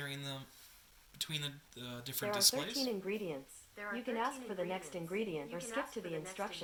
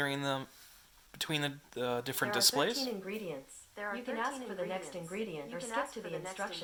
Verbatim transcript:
between the between the uh, different there displays? There are thirteen ingredients. There are you can ask for the next ingredient or skip to the instructions.